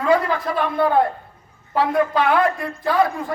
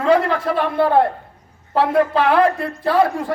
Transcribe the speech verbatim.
लक्षात आमदार आहे. पंधरा पहा चार दिवसात